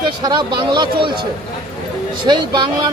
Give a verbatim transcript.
সারা বাংলা চলছে, সেই বাংলা